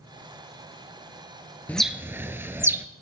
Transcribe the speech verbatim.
(no speech)